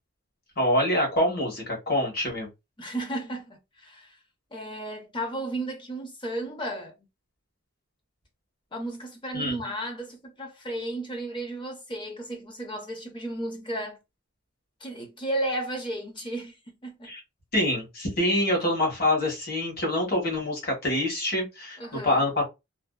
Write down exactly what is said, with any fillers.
Olha, qual música? Conte-me. É, tava ouvindo aqui um samba, uma música super Hum, animada, super pra frente. Eu lembrei de você, que eu sei que você gosta desse tipo de música que, que eleva a gente. sim, sim, eu tô numa fase assim que eu não tô ouvindo música triste. No pa- Aham. ano passado